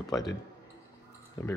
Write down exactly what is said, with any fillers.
If I did. Let me